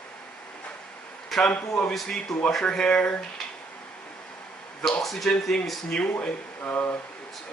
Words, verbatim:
Shampoo, obviously, to wash your hair. The oxygen thing is new. Uh,